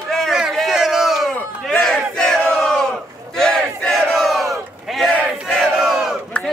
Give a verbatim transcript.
Terceiro! Terceiro! Terceiro!